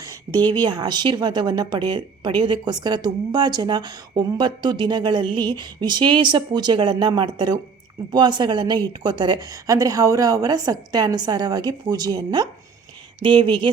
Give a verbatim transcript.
ದೇವಿಯ ಆಶೀರ್ವಾದವನ್ನು ಪಡೆಯ ಪಡೆಯೋದಕ್ಕೋಸ್ಕರ ತುಂಬ ಜನ ಒಂಬತ್ತು ದಿನಗಳಲ್ಲಿ ವಿಶೇಷ ಪೂಜೆಗಳನ್ನು ಮಾಡ್ತಾರೆ, ಉಪವಾಸಗಳನ್ನು ಇಟ್ಕೋತಾರೆ. ಅಂದರೆ ಅವರ ಅವರ ಶಕ್ತ್ಯಾನುಸಾರವಾಗಿ ಪೂಜೆಯನ್ನು ದೇವಿಗೆ